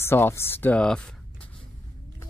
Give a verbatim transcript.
soft stuff.